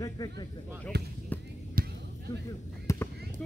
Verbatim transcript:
Weg, weg, weg, weg. Two, two.